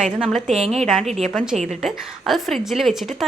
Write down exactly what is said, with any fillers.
അതായത് നമ്മൾ തേങ്ങ ഇടാണ്ട് ഇടിയപ്പം ചെയ്തിട്ട് അത് ഫ്രിഡ്ജിൽ വെച്ചിട്ട്